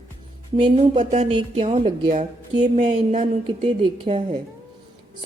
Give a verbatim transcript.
ਮੈਨੂੰ ਪਤਾ ਨਹੀਂ ਕਿਉਂ ਲੱਗਿਆ ਕਿ ਮੈਂ ਇਹਨਾਂ ਨੂੰ ਕਿਤੇ ਦੇਖਿਆ ਹੈ।